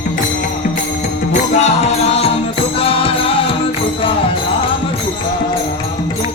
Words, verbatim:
Tukaram Tukaram Tukaram Tukaram